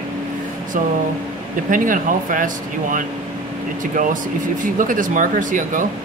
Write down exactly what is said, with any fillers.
So depending on how fast you want it to go, so if, if you look at this marker, see how it go?